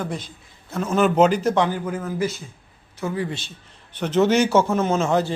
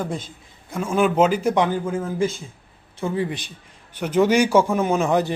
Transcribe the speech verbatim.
বেশি, কারণ ওনার বডিতে পানির পরিমাণ বেশি, চর্বি বেশি। সো যদি কখনো মনে হয় যে